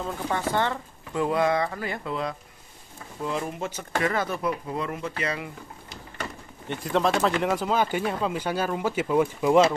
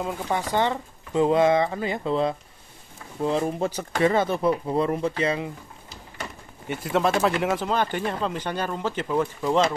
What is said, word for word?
teman ke pasar bawa anu ya, bawa bawa rumput seger atau bawa, bawa rumput yang ya, di tempatnya panjenengan semua adanya apa, misalnya rumput ya bawa di bawah